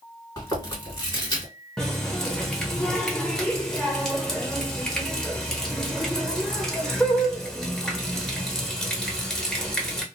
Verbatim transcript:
(no speech)